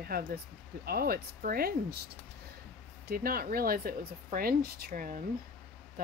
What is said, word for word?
I have this, oh, it's fringed. Did not realize it was a fringe trim.